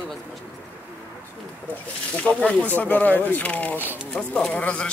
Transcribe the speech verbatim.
возможности. У кого как вы собираетесь разрешить?